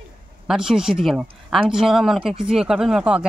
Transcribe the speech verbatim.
বাড়ি শুয়ে শুয়ে গেল। আমি তো সেরকম মনে কিছু ইয়ে করবেন